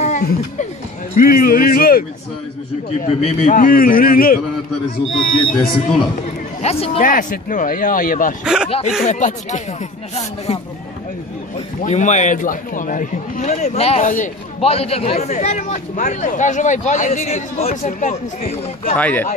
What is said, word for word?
deset nula. deset nula, ja jebaš. Vidite me patike. I moja je dlaka. Ne, bolje da igraj. Kažu ovaj, bolje da igraj, izgubi se petnaest. Hajde.